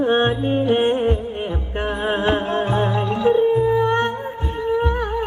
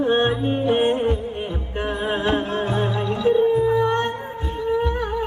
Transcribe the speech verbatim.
เอ่ยเอ่ย